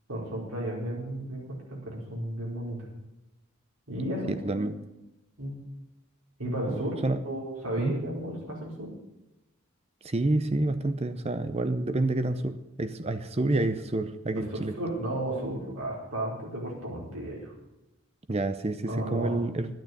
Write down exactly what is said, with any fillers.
Só, só pra ir mesmo, não encontrei, porque não sou de bonita. Y Sí, así. totalmente. Y para el sur, Suena. ¿tú sabías cómo se pasa el sur? Sí, sí, bastante. O sea, igual depende de qué tan sur. Hay, su- hay sur y hay sur aquí en Sur, Chile. sur, no, sur, bastante de Puerto Montt, diría yo. Ya, sí, sí, sí, es como el, No, el